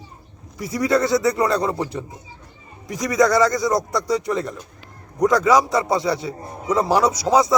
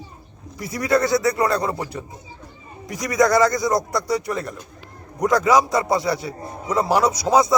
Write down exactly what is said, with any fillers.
পৃথিবীটাকে সে দেখলো না এখনো পর্যন্ত। পৃথিবী দেখার আগে সে রক্তাক্ত হয়ে চলে গেল। গোটা গ্রাম তার পাশে আছে, গোটা মানব সমাজ